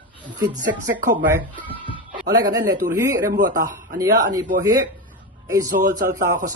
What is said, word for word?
fit sek sek khop mai alai kan le tur hi remruata ania ani po hi ei zol chalta kho